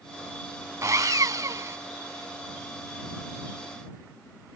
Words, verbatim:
(no speech)